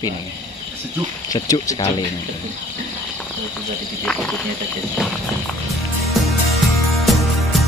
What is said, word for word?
Ini sejuk, sejuk sekali. Ini.